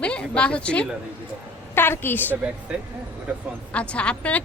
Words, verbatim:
বা হচ্ছে টার্কিশ। আচ্ছা, আপনারা